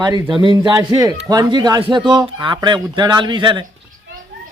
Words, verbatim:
મારી જમીન જાય છે ખોનજી ગાળશે તો આપણે ઉધડ આલવી છે ને